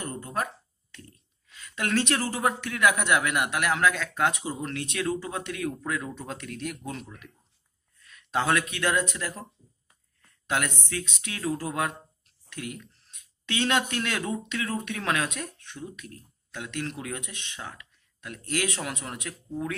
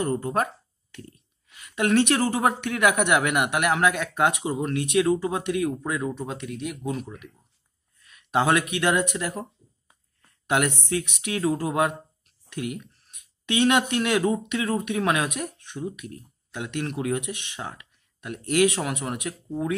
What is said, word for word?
Root over three. তাহলে নিচে root over three রাখা যাবে না, তাহলে আমরা এক কাজ করব, নিচে রুট ওভার থ্রি উপরে রুট ওভার থ্রি দিয়ে গুণ করে দেব। তাহলে কি দাঁড়াচ্ছে দেখো, তাহলে সিক্সটি রুট ওভার থ্রি, তিন আর তিনে রুট থ্রি রুট থ্রি মানে হচ্ছে শুধু থ্রি, তাহলে তিন কুড়ি হচ্ছে ষাট, তাহলে এ সমান সমান হচ্ছে কুড়ি